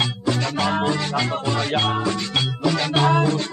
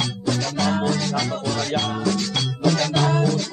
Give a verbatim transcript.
Nos llamamos a por allá, nos llamamos